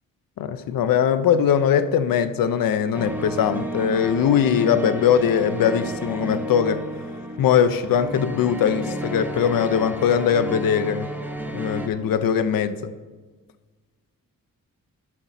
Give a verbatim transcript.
Eh, sì, no, vera- poi dura un'oretta e mezza, non è, non è pesante. Lui, vabbè, Brody è bravissimo come attore. Mo' è uscito anche The Brutalist, che però me lo devo ancora andare a vedere, eh, che dura tre ore e mezza.